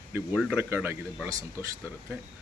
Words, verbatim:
World record ಆಗಿದೆ, ಭಾಳ ಸಂತೋಷ ತರುತ್ತೆ.